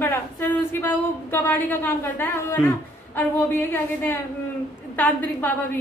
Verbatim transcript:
बड़ा सर उसके बाद वो कबाड़ी का काम करता है वो है ना, और वो भी है क्या कहते हैं तांत्रिक बाबा भी